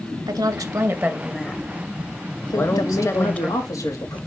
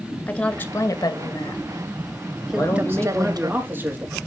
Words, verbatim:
I cannot explain it better than that. He Why don't you make one of your officers look?